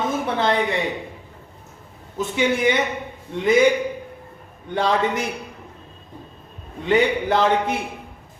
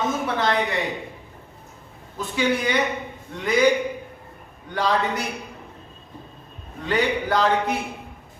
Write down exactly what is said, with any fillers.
कानून बनाए गए, उसके लिए लेक लाडली, लेक लाड़की